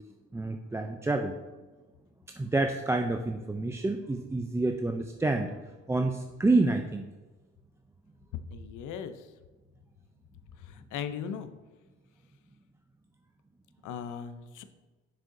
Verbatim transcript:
mm, plan travel. That kind of information is easier to understand on screen, I think. Yes, and you know, uh, so